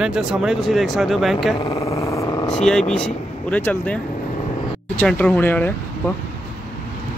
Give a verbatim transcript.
सामने तुसीं देख सकते हो बैंक है सी आई बी सी, उरे चलते हैं एंटर होने वाले हैं।